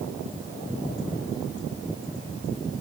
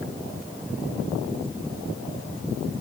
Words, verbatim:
(no speech)